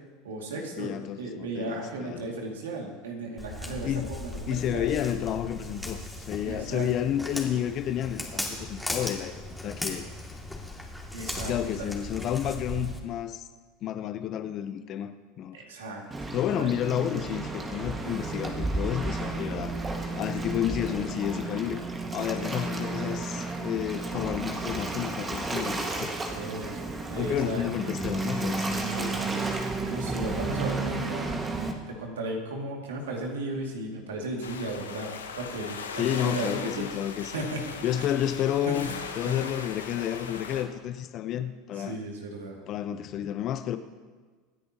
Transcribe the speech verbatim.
o sexto, veía la diferencia en, en la casa de y, y se veía en el trabajo que presentó, se veía, se veía en el nivel que tenía en el trabajo que presentó, de la, o sea que, claro que se, se notaba un background más matemático tal vez del tema, ¿no? Exacto. Pero bueno, mira la uno, sí, pues como investigando todo esto, se va a ir a, a ese tipo de investigación, sí, es increíble. A ver, otras cosas, eh, probablemente más complicadas. Aunque bueno, no contesté, ¿no? Te contaré cómo, qué me parece el libro y si me parece difícil, la verdad. Sí, no, claro que sí, claro que sí. Yo espero, yo espero, debo hacerlo, tendré que leer, tendré que leer tu tesis también para, sí, es verdad, para contextualizarme más, pero